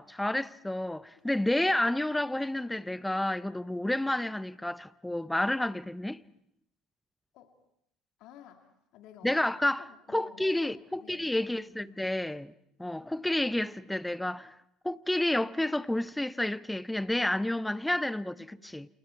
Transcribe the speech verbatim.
잘했어. 근데 네, 아니오라고 했는데 내가 이거 너무 오랜만에 하니까 자꾸 말을 하게 됐네? 어, 아, 아, 내가 내가 언제 아까 콕하고 코끼리, 코끼리 얘기했는데, 얘기했을 때, 어, 코끼리 얘기했을 때 내가 코끼리 옆에서 볼 수 있어. 이렇게 그냥 네, 아니오만 해야 되는 거지. 그치?